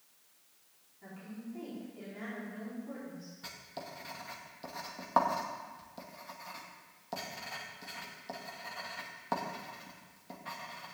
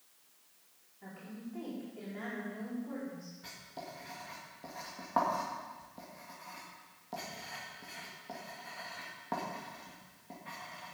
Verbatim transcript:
How can you think it a matter of no importance?